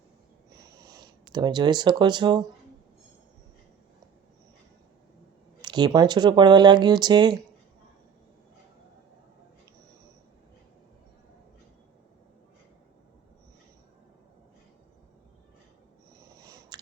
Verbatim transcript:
તમે જોઈ શકો છો ઘી પણ છૂટું પડવા લાગ્યું છે.